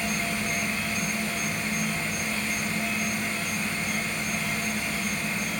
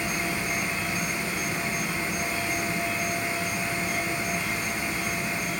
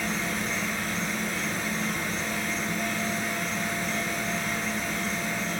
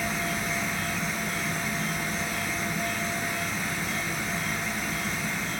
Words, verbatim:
(no speech)